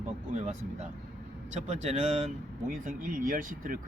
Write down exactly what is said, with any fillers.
한번 꾸며봤습니다. 첫 번째는 오인승 일, 이열 시트를